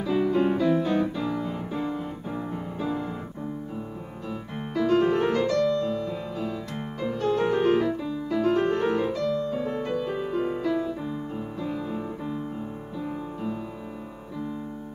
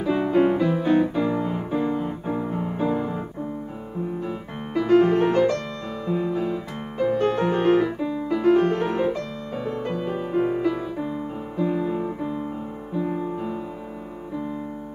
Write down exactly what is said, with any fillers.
(no speech)